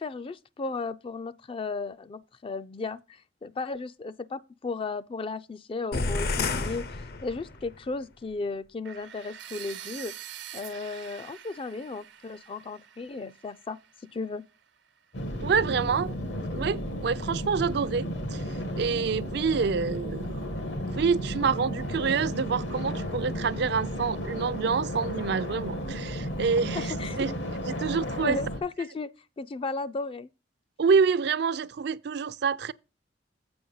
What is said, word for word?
faire juste pour, heu, pour notre, heu, notre bien. C'est pas juste c'est pas pour, heu, pour l'afficher ou pour le publier. C'est juste quelque chose qui, heu, qui nous intéresse tous les deux. Heu, on sait jamais, on peut se rencontrer et faire ça, si tu veux. Ouais, vraiment. Ouais, ouais, franchement, j'adorais. Et oui, heu, oui, tu m'as rendue curieuse de voir comment tu pourrais traduire un son une ambiance en images, vraiment. Et c'est j'ai toujours trouvé ça J'espère que très tu que tu vas l'adorer. Oui, oui, vraiment, j'ai trouvé toujours ça très